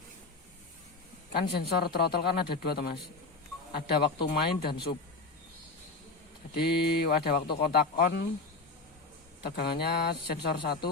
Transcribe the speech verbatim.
Kan sensor throttle kan ada dua tuh mas, ada waktu main dan sub. Jadi ada waktu kontak on, tegangannya sensor satu,